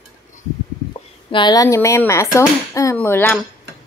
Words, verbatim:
Rồi lên giùm em mã số mười lăm.